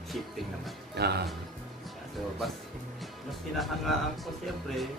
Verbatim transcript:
shifting naman. Ah. So, mas, mas hinahangaan ko siyempre